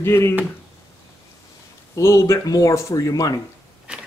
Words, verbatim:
getting a little bit more for your money.